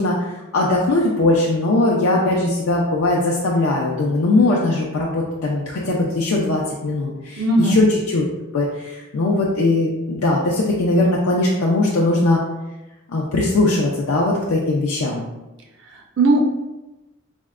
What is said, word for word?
отдохнуть больше, но я опять же себя бывает заставляю. Думаю, ну можно же поработать там хотя бы еще двадцать минут, Ну да. еще чуть-чуть. Как бы. Ну вот и да, ты все-таки, наверное, клонишь к тому, что нужно а, прислушиваться, да, вот к таким вещам. Ну,